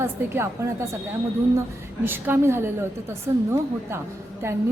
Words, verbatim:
असते की आपण आता सगळ्यामधून निष्कामी झालेलो, तर तसं न होता त्यांनी